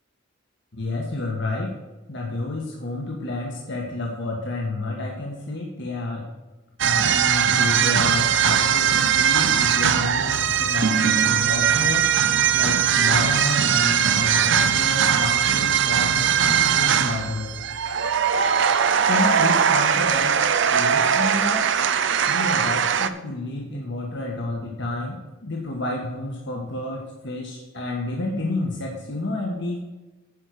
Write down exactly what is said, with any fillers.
Yes, you are right. The Bayou is home to plants that love water and mud. I can say they are uh, include uh, fruits and trees which are naturally involved here, like lemon and uh, pear, orchids, walnuts, and even flowers. Some trees also have resistant roots. They are adapted to live in water at all the time. They provide homes for birds, fish, and even tiny insects. You know, Andy,